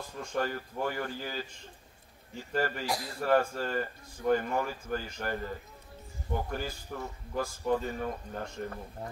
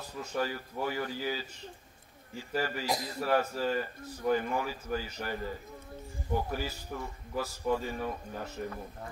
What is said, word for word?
slušaju tvoju riječ i tebi izraze svoje molitve i želje. Po Kristu, Gospodinu našemu.